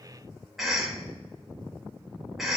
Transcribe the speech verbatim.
(no speech)